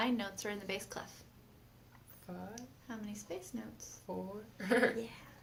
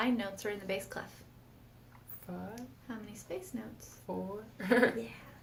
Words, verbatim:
Five notes are in the bass clef. Five. How many space notes? Four. Yeah.